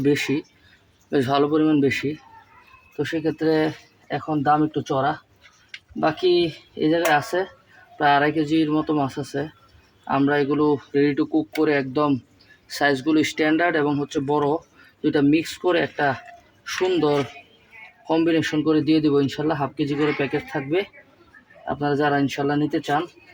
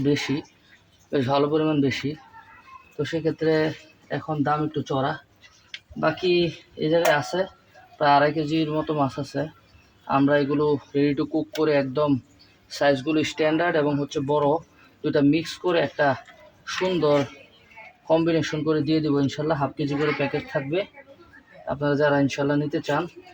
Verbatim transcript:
বেশি, বেশ ভালো পরিমাণ বেশি। তো সেক্ষেত্রে এখন দাম একটু চড়া। বাকি এই জায়গায় আছে প্রায় আড়াই কেজির মতো মাছ আছে। আমরা এগুলো রেডি টু কুক করে একদম সাইজগুলো স্ট্যান্ডার্ড এবং হচ্ছে বড় দুইটা মিক্স করে একটা সুন্দর কম্বিনেশন করে দিয়ে দেবো ইনশাল্লাহ। হাফ কেজি করে প্যাকেট থাকবে, আপনারা যারা ইনশাল্লাহ নিতে চান